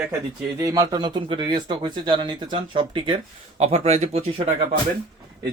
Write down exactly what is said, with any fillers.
দেখা দিচ্ছি। এই যে এই মালটা নতুন করে রিস্টক হয়েছে, যারা নিতে চান সব টিকের অফার প্রাইসে পঁচিশশো টাকা পাবেন। এই